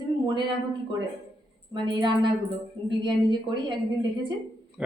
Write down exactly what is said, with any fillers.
তুমি মনে রাখো কি করে মানে এই রান্নাগুলো বিরিয়ানি যে করি একদিন দেখেছে